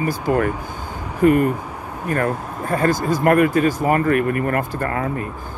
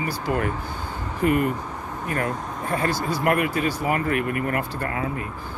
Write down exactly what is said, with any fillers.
This boy who, you know, had his, his mother did his laundry when he went off to the army.